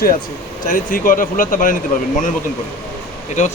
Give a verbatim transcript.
আছে, চাইলে three quarter full হাতা বানিয়ে নিতে পারবেন মনের মতন করে। এটা